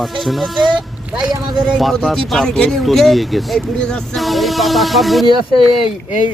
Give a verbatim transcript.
পাচ্ছে না, পাতার চাদর তলিয়ে গেছে, এই পাতা সব বুড়িয়ে আছে। এই